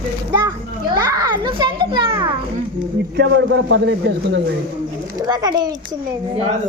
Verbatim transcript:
నువ్వు ఫ్రెండ్కి రా ఇట్లా పడుకోరా పదవి చేసుకున్నాం కానీ ఇచ్చింది